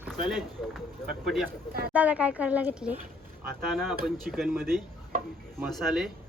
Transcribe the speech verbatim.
चले पटपट या. दादा काय करायला घेतले आता ना आपण चिकन मध्ये मसाले